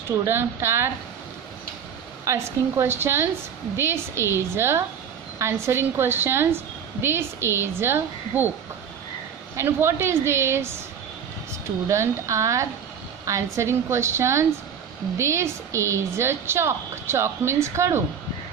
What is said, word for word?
Students are asking questions. This is uh, answering questions. This is a book. And what is this? Students are answering questions. This is a chalk. Chalk means khadu.